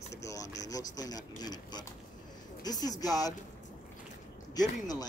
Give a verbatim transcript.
to go on here. We'll explain that in a minute. But this is God giving the land.